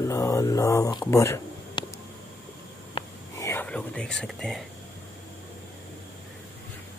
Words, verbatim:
अल्लाह अकबर। ये आप लोग देख सकते हैं।